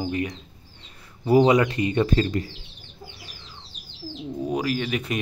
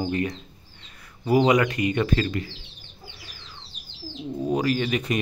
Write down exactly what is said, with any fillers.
हो गई है, वो वाला ठीक है फिर भी। और ये देखें